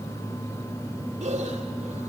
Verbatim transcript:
(no speech)